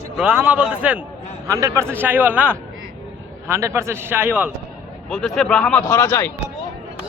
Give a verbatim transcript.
ব্রাহ্মা বলতেছেন hundred percent Sahiwal না, hundred percent Sahiwal বলতেছে ব্রাহ্মা ধরা যায়।